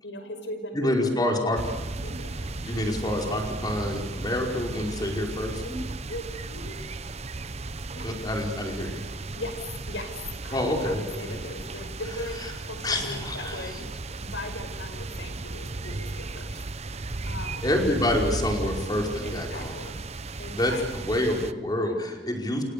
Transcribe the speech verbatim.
You mean as far as occu you mean as far as occupying America when you say here first? Uh, I didn't I didn't hear you. Yes, yes. Oh, okay. The group proposal that would buy guns not the same newspapers. Um, Everybody was somewhere first in that. That's the way of the world. It used